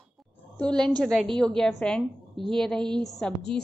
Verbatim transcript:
तो lunch ready हो गया फ्रेंड। ये रही सब्जी